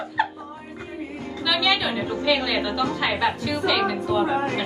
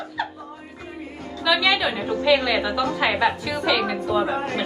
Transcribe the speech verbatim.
แล้วเนี่ยเดี๋ยวเนี่ยทุกเพลงเลยจะต้องใช้แบบชื่อเพลงเป็นตัวแบบ